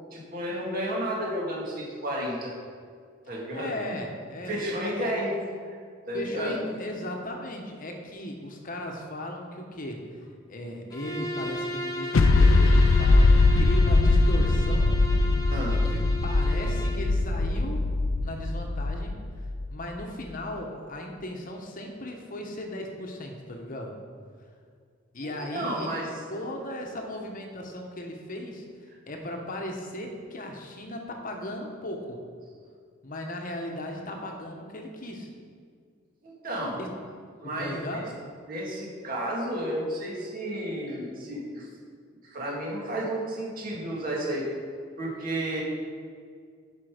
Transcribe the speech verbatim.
Tipo, ele não ganhou nada jogando cento e quarenta. Tá ligado? É, é. Fechou em dez. Tá fechou em... Exatamente. É que os caras falam que o quê? É, ele parece que ele cria uma distorção. Ah. Que parece que ele saiu na desvantagem, mas no final a intenção sempre foi ser dez por cento, tá ligado? E aí, não, mas... toda essa movimentação que ele fez é para parecer que a China tá pagando um pouco, mas na realidade tá pagando o que ele quis. Então, mas tá nesse caso, eu não sei se, se para mim não faz muito sentido usar isso aí, porque